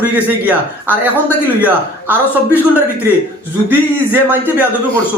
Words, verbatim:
হয়ে গেছে গিয়া আর এখন থেকে লইয়া আরো চব্বিশ ঘন্টার ভিতরে যদি যে মাইনছে বেয়াদবি করছো